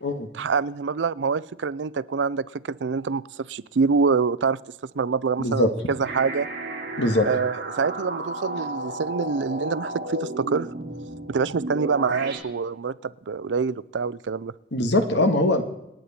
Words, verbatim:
إمم. تحقق منها مبلغ، ما هو إيه الفكرة إن أنت يكون عندك فكرة إن أنت ما بتصرفش كتير و وتعرف تستثمر المبلغ مثلًا في بالضبط. كذا حاجة، بالضبط. آآ ساعتها لمّا توصل للسن ال اللي أنت محتاج فيه تستقر، ما تبقاش مستني بقى معاش ومرتب قليل وبتاع والكلام ده. بالضبط آه، ما هو